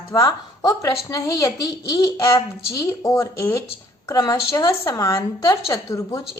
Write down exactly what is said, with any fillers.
अथवा वो प्रश्न है यदि ई एफ जी और एच क्रमशः समांतर चतुर्भुज